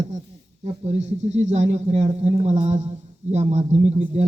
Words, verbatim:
या परिस्थितीची जाणीव खऱ्या अर्थाने मला आज या माध्यमिक विद्यालय